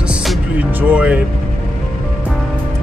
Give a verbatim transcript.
just simply enjoy